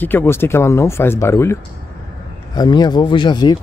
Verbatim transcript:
que que eu gostei que ela não faz barulho. A minha Volvo já veio